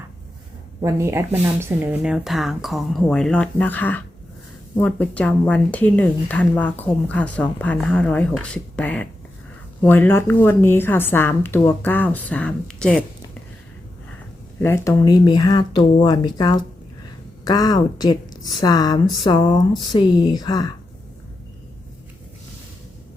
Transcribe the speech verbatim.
วันนี้แอดมานำเสนอแนวทางของหวยล็อตนะคะงวดประจำวันที่หนึ่งธันวาคมค่ะสองพันห้าร้อยหกสิบแปดหวยล็อตงวดนี้ค่ะสามตัวเก้าสามเจ็ดและตรงนี้มีห้าตัวมีเก้า เก้า เจ็ด สาม สอง สี่ค่ะ